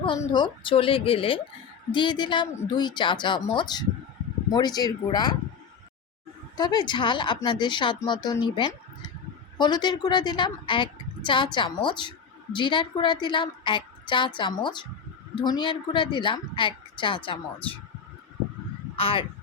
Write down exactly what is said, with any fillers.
গন্ধ চলে গেলে দিয়ে দিলাম দুই চা চামচ মরিচের গুঁড়া, তবে ঝাল আপনাদের স্বাদ মতো নেবেন। হলুদের গুঁড়া দিলাম এক চা চামচ, জিরার গুঁড়া দিলাম এক চা চামচ, ধনিয়ার গুঁড়া দিলাম এক চা চামচ। আর